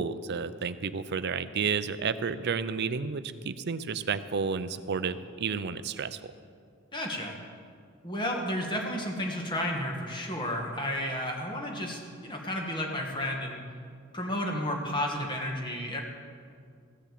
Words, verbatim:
to thank people for their ideas or effort during the meeting, which keeps things respectful and supportive even when it's stressful. Well, there's definitely some things to try in here for sure. I uh, I want to just you know kind of be like my friend and promote a more positive energy